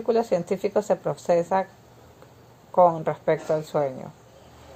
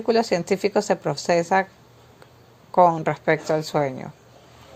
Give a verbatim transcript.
círculos científicos se procesa con respecto al sueño.